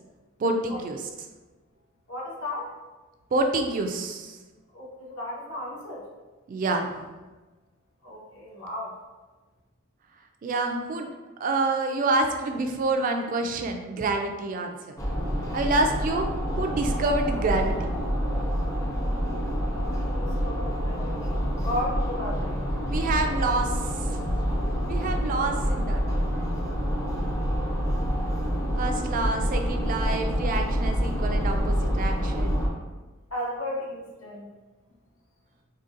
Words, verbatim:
Porticus. What is that? Porticus. Okay, so that is the answer? Yeah. Okay, wow. Yeah, who, uh, you asked before one question, gravity answer. I'll ask you, who discovered gravity? God. We have laws. We have laws in that. First law, second law, every action has equal and opposite action. Albert Einstein.